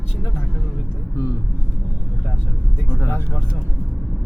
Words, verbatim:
ঢাকা যাবে তো হুম ওটা আসলে দেখি লাস্ট বর্ষ